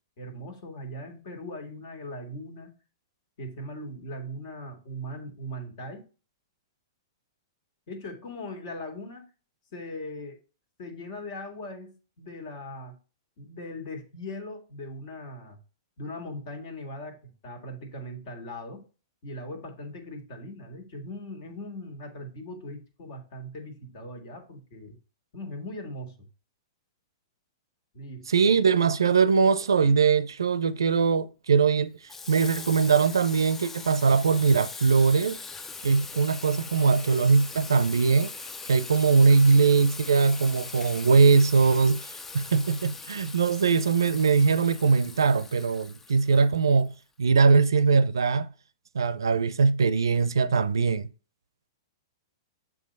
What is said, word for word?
hermosos. Allá en Perú hay una laguna que se llama Lu- Laguna Human, Humantay. De hecho, es como la laguna se, se llena de agua, es de la, del deshielo de una, de una montaña nevada que está prácticamente al lado. Y el agua es bastante cristalina. De hecho, es un, es un atractivo turístico bastante visitado allá porque mm, es muy hermoso. Listo. Sí, demasiado hermoso y de hecho yo quiero, quiero ir. Me recomendaron también que, que pasara por Miraflores, que es unas cosas como arqueológicas también, que hay como una iglesia como con huesos. No sé, eso me, me dijeron, me comentaron, pero quisiera como ir a ver si es verdad, a, a vivir esa experiencia también.